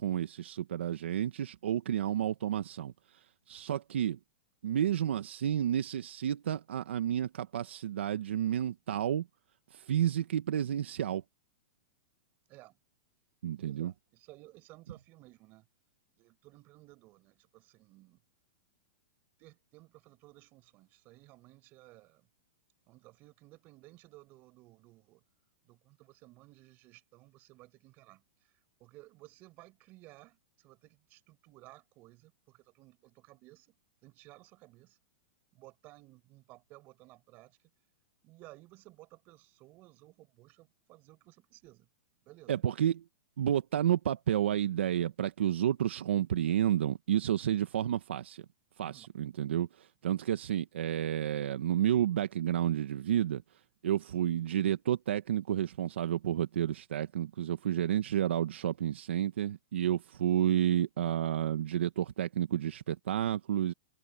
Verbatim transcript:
com esses superagentes ou criar uma automação. Só que, mesmo assim, necessita a, a minha capacidade mental, física e presencial. É. Entendeu? É. Isso, aí, isso é um desafio mesmo, né? De todo empreendedor, né? Tipo assim, ter tempo para fazer todas as funções. Isso aí realmente é, é um desafio que, independente do, do, do, do, do quanto você manja de gestão, você vai ter que encarar. Porque você vai criar, você vai ter que estruturar a coisa, porque tá tudo na tua cabeça, tem que tirar da sua cabeça, botar em um papel, botar na prática, e aí você bota pessoas ou robôs para fazer o que você precisa. Beleza. É porque botar no papel a ideia para que os outros compreendam, isso eu sei de forma fácil, fácil, entendeu? Tanto que assim, é, no meu background de vida, eu fui diretor técnico responsável por roteiros técnicos, eu fui gerente geral de shopping center e eu fui uh, diretor técnico de espetáculos.